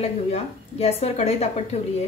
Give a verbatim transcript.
घेऊया। गॅसवर कढईत आपण ठेवली आहे।